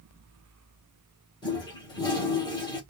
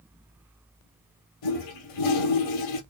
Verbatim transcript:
(no speech)